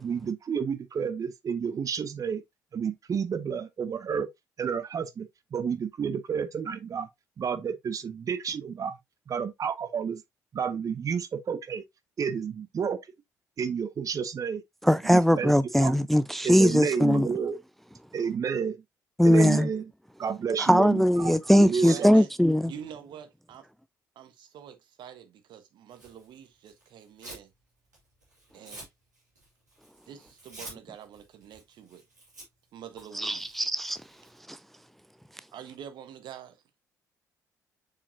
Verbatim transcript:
We decree and we declare this in Yahushua's name, and we plead the blood over her and her husband. But we decree and declare tonight, God, God, that this addiction, oh God, God of alcoholism, God of the use of cocaine, it is broken in Yahushua's name. And we Forever thank you, God, broken. In in the Jesus' name of the name. Lord. Amen and Amen. amen. God bless you, woman of God. Hallelujah. It Thank you. is so. Amen. Thank you. You know what? I'm I'm so excited because Mother Louise just came in, and this is the woman of God I want to connect you with. Mother Louise. Are you there, woman of God?